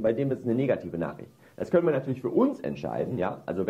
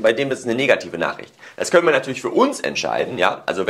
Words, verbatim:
bei dem ist es eine negative Nachricht. Das können wir natürlich für uns entscheiden, ja, also